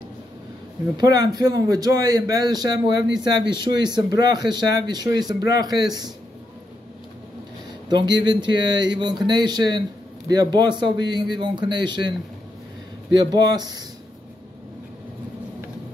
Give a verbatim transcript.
You can put on tefillin with joy, and Be'ez Hashem, whoever needs to have Yishuis and brachas, should have Yishuis and brachas. Don't give in to your evil inclination. Be a boss over your evil inclination. Be a boss.